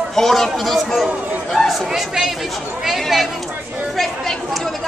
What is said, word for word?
Hold up for this group. Thank you so much for your patience. Hey, baby. Hey, baby. Thank you for doing the